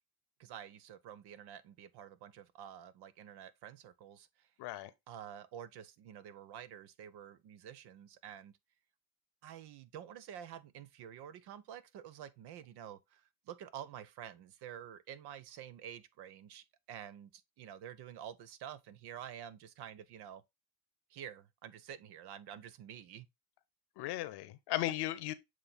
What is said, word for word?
'cause I used to roam the internet and be a part of a bunch of, uh, like, internet friend circles, Right. uh, or just, you know, they were writers, they were musicians, and I don't wanna say I had an inferiority complex, but it was like, "Man, you know, look at all my friends, they're in my same age grange, and, you know, they're doing all this stuff, and here I am just kind of, you know, here, I'm just sitting here, I'm I'm just me." Really? I mean, you you